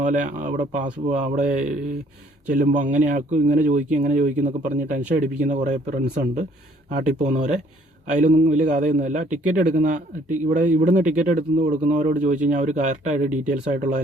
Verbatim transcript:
അതുപോലെ അവിടെ പാസ് അവിടെ ചെല്ലുമ്പോൾ അങ്ങനെ ആക്കും ഇങ്ങനെ ചോദിക്കും ഇങ്ങനെ ചോദിക്കും എന്നൊക്കെ പറഞ്ഞ് ടെൻഷൻ അടിപ്പിക്കുന്ന കുറേ ഫ്രണ്ട്സ് ഉണ്ട് നാട്ടിൽ പോകുന്നവരെ. അതിലൊന്നും വലിയ കഥയൊന്നുമില്ല. ടിക്കറ്റ് എടുക്കുന്ന ഇവിടെ ഇവിടുന്ന് ടിക്കറ്റ് എടുത്ത് കൊടുക്കുന്നവരോട് ചോദിച്ചു കഴിഞ്ഞാൽ അവർ കറക്റ്റായിട്ട് ഡീറ്റെയിൽസ് ആയിട്ടുള്ള